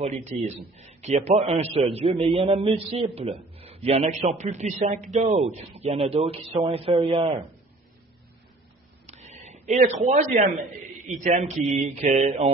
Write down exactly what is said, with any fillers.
polythéisme, qu'il n'y a pas un seul Dieu, mais il y en a multiples. Il y en a qui sont plus puissants que d'autres. Il y en a d'autres qui sont inférieurs. Et le troisième item qui, qu'on